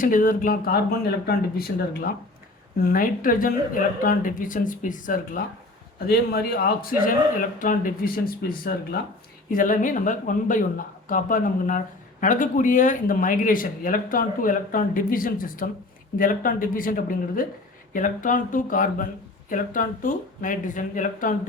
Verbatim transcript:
எது இருக்கலாம், carbon electron டெஃபிஷியண்ட்டாக இருக்கலாம், நைட்ரஜன் எலக்ட்ரான் டெஃபிஷியன்ட் ஸ்பீசிஸாக இருக்கலாம், அதே மாதிரி ஆக்சிஜன் எலக்ட்ரான் டெஃபிஷியன்ட் ஸ்பீசிஸாக இருக்கலாம். இதெல்லாமே நம்ம ஒன் பை ஒன்னாக காப்பா நமக்கு ந நடக்கக்கூடிய இந்த migration electron to electron deficient system. இந்த எலக்ட்ரான் டெஃபிஷியன்ட் அப்படிங்கிறது electron to carbon, electron to nitrogen, electron